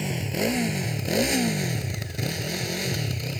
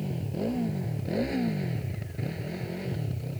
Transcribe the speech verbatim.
(no speech)